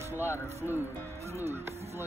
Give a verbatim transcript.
Slaughter, flew, flew, flew.